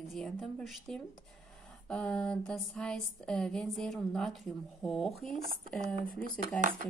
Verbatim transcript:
Ingredienten bestimmt. Das heißt, wenn Serum Natrium hoch ist, Flüssigkeit